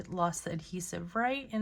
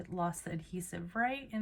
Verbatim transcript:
lost the adhesive right in